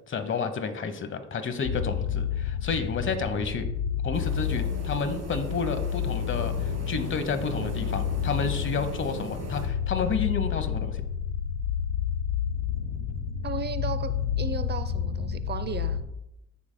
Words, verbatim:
整罗马这边开始的，它就是一个种子。所以我们现在讲回去，红十字军他们分布了不同的军队在不同的地方，他们需要做什么？他他们会运用到什么东西？他们会运用到运用到什么东西？管理啊。